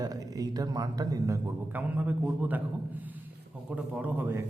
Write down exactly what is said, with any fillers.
এইটার মানটা নির্ণয় করব। কেমনভাবে করব দেখো, অঙ্কটা বড় হবে